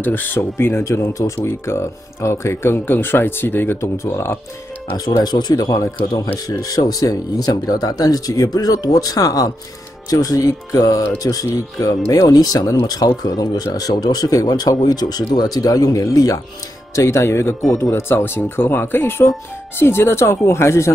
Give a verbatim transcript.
这个手臂呢就能做出一个呃可以更更帅气的一个动作了啊。啊，说来说去的话呢，可动还是受限影响比较大，但是也不是说多差啊。 就是一个，就是一个没有你想的那么超可动，就是、啊、手肘是可以弯超过一百九十度的，记得要用点力啊。这一代有一个过渡的造型刻画，可以说细节的照顾还是相。